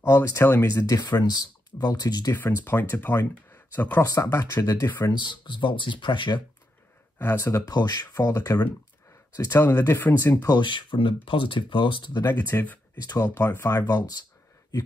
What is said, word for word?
all it's telling me is the difference, voltage difference point to point. So across that battery, the difference, because volts is pressure, uh, so the push for the current. So it's telling me the difference in push from the positive post to the negative is twelve point five volts.